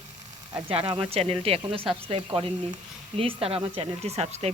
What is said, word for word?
আর যারা আমার চ্যানেলটি এখনও সাবস্ক্রাইব করেননি প্লিজ তারা আমার চ্যানেলটি সাবস্ক্রাইব